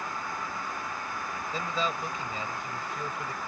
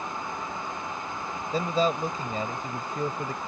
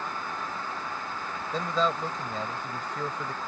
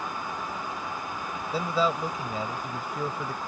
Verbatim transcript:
Then without looking at it, he would feel for the